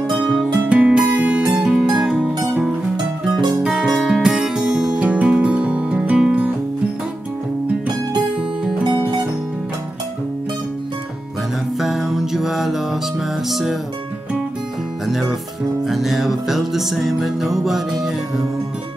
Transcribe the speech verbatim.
When I found you, I lost myself. I never, I never felt the same, but nobody else.